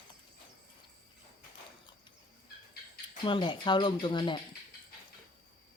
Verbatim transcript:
นั่นแหละเข้าลมตรงนั้นแหละ